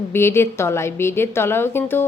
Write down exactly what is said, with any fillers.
বেডের তলায় বেডের তলায়ও কিন্তু